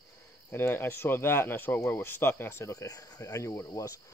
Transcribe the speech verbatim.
And then I, I saw that, and I saw where it was stuck, and I said, okay, I, I knew what it was.